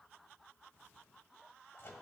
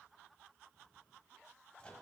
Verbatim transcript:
(no speech)